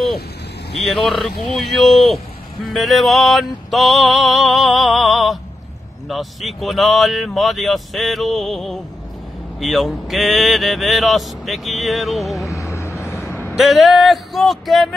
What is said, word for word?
y el orgullo me levanta. Nací con alma de acero y aunque de veras te quiero, te dejo que me